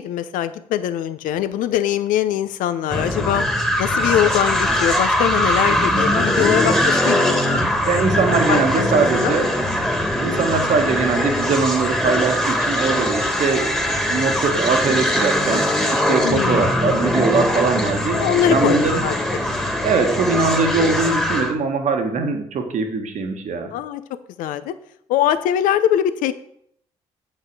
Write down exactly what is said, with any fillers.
Mesela gitmeden önce, hani, bunu deneyimleyen insanlar acaba nasıl bir yoldan gidiyor, başlarına neler geliyor? Ben onlara bakmak istiyorum. Ya, insanlar genelde sadece insanlar sadece genelde güzel anıları paylaştığı için öyle, işte, nokta atölyesiler falan, işte, fotoğraflar, videolar falan geldi. Onları Ben bunların koyuyorlar. Evet, çok inandırıcı olduğunu düşünmedim ama harbiden çok keyifli bir şeymiş ya. A, çok güzeldi. O ATV'lerde böyle bir tek